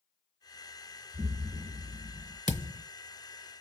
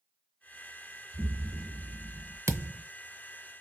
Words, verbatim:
(no speech)